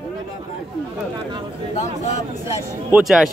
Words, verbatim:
不加薪。